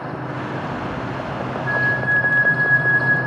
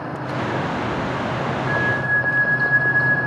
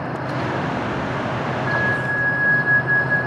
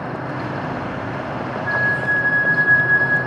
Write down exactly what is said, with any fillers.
(no speech)